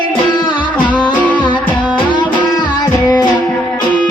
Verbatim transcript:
(no speech)